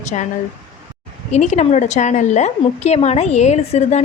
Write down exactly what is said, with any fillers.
Channel. இன்றைக்கி நம்மளோட சேனலில் முக்கியமான ஏழு சிறுதானிய